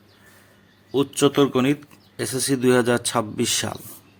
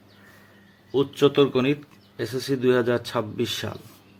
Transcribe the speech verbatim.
উচ্চতর গণিত এসএসসি দুই হাজার ছাব্বিশ সাল।